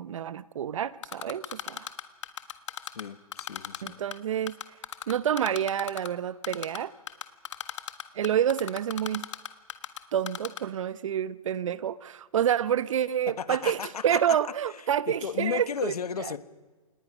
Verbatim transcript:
me van a curar, ¿sabes? O sea, sí, sí, sí, sí. Entonces, no tomaría, la verdad, pelear. El oído se me hace muy tonto, por no decir pendejo. O sea, porque, ¿para qué quiero? ¿Para qué no quiero decir groserías.